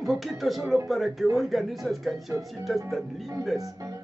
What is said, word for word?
Un poquito solo para que oigan esas cancioncitas tan lindas.